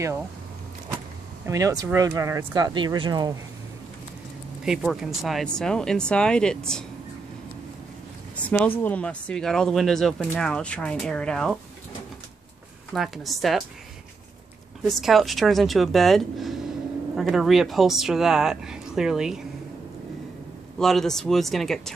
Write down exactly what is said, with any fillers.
And we know it's a Roadrunner. It's got the original paperwork inside. So inside it smells a little musty. We got all the windows open now to try and air it out. Lacking a step. This couch turns into a bed. We're going to reupholster that, clearly. A lot of this wood's going to get